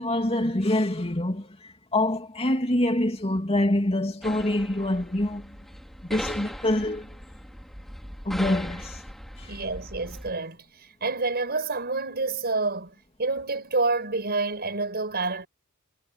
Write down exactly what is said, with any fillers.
Was the real hero of every episode, driving the story into a new whimsical winds. Yes, yes, correct. And whenever someone this, uh, you know, tiptoed behind another character